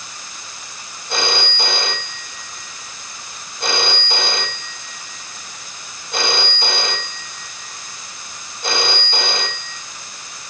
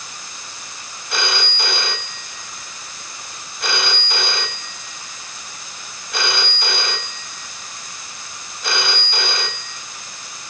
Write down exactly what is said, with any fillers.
(no speech)